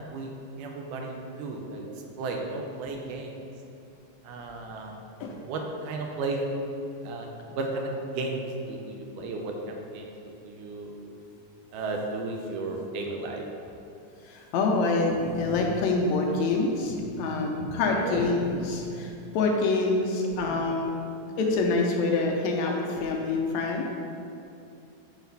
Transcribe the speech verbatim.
we everybody do is play, you know, play games. Uh, what kind of play? Uh, what kind of games do, do you play, or what kind of games do, do you uh, do in your daily life? Oh, I, I like playing board games, um, card games, board games. Um, it's a nice way to hang out with family and friends.